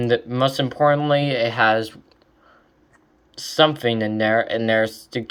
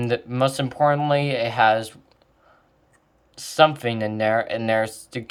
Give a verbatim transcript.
And most importantly, it has something in there, and there's the